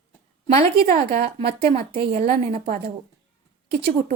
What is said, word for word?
ಮಲಗಿದಾಗ ಮತ್ತೆ ಮತ್ತೆ ಎಲ್ಲ ನೆನಪಾದವು. ಕಿಚ್ಚುಗುಟ್ಟು